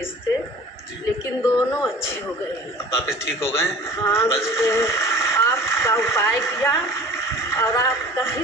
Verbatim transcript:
थे, लेकिन दोनों अच्छे हो गए। वापस ठीक हो गए? हाँ, आपका उपाय किया और आपका ही